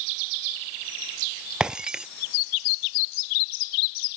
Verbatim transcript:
(no speech)